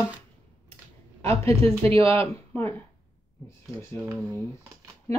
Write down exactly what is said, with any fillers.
I'll put this video up. What? What that means? No.